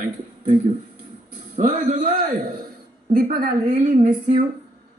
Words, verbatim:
Thank you. Thank you. Oi, Gogoy! Deepak, I'll really miss you.